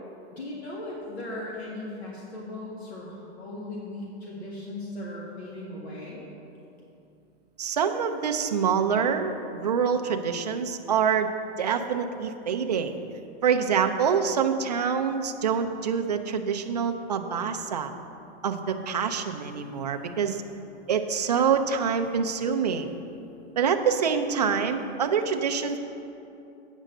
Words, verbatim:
Do you know if there are any festivals or Holy Week traditions that are fading away? Some of the smaller rural traditions are definitely fading. For example, some towns don't do the traditional pabasa of the passion anymore because it's so time consuming. But at the same time, other traditions